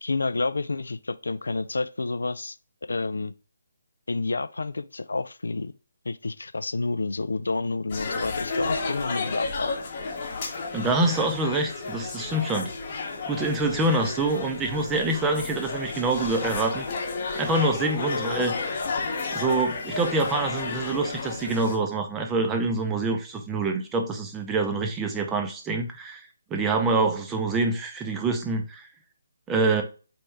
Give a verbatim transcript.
China glaube ich nicht. Ich glaube, die haben keine Zeit für sowas. Ähm, in Japan gibt es ja auch viel richtig krasse Nudeln, so Udon-Nudeln und so weiter. Ich glaube, das bringen die mit. Und da hast du absolut recht, das, das stimmt schon. Gute Intuition hast du und ich muss dir ehrlich sagen, ich hätte das nämlich genauso ge- erraten. Einfach nur aus dem Grund, weil so, ich glaube, die Japaner sind, sind so lustig, dass die genau sowas machen. Einfach halt in so ein Museum für für Nudeln. Ich glaube, das ist wieder so ein richtiges japanisches Ding, weil die haben ja auch so Museen für die größten äh,